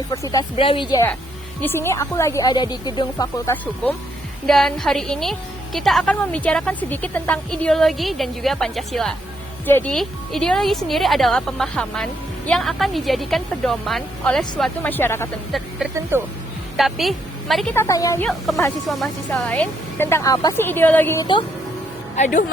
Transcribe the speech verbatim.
Universitas Brawijaya. Di sini aku lagi ada di gedung Fakultas Hukum dan hari ini kita akan membicarakan sedikit tentang ideologi dan juga Pancasila. Jadi, ideologi sendiri adalah pemahaman yang akan dijadikan pedoman oleh suatu masyarakat tertentu. Tapi, mari kita tanya yuk ke mahasiswa-mahasiswa lain tentang apa sih ideologi itu? Aduh,